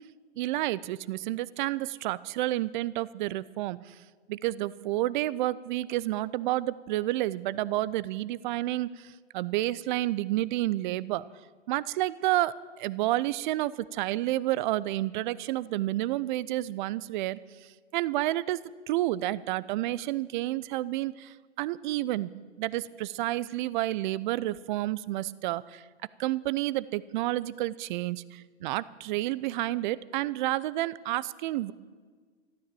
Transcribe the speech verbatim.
elites which misunderstand the structural intent of the reform, because the four day work week is not about the privilege but about the redefining a baseline dignity in labor, much like the abolition of child labor or the introduction of the minimum wages once were. And while it is true that the automation gains have been uneven, that is precisely why labor reforms must uh, accompany the technological change, not trail behind it. And rather than asking